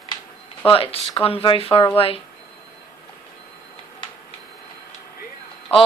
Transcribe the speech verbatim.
but it's gone very far away.